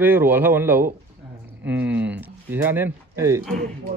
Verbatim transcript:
Cái rùa hơn lâu. Ừ, thì sao nên? Hey.